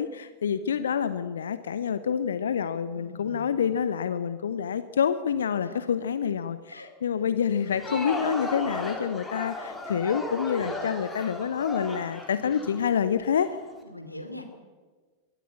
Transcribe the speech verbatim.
Tại vì trước đó là mình đã cãi nhau về cái vấn đề đó rồi, mình cũng nói đi nói lại và mình cũng đã chốt với nhau là cái phương án này rồi. Nhưng mà bây giờ thì lại không biết nói như thế nào để cho người ta hiểu, cũng như là cho người ta đừng có nói mình là "Tại sao nói chuyện hai lời như thế?" Ừm, mình hiểu nha.